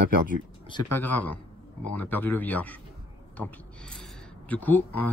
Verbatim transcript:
On a perdu. C'est pas grave. Bon, on a perdu le vierge. Tant pis. Du coup,